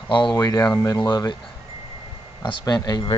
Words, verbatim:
all the way down the middle of it. I spent a very